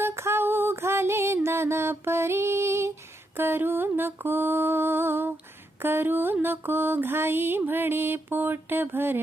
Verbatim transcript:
खाऊ घाले नाना परी. करू नको करू नको घाई म्हणे पोट भर